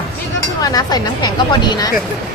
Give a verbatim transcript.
นี่ก็เพิ่งมานะใส่น้ำแข็งก็พอดีนะ